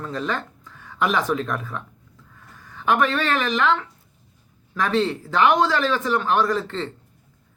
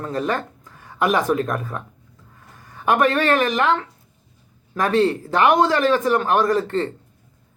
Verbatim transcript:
அல்லாஹ் சொல்லி காட்டுகிறான். அப்போ இவைகள் எல்லாம் நபி தாவூத் அலைஹிஸ்ஸலாம் அவர்களுக்கு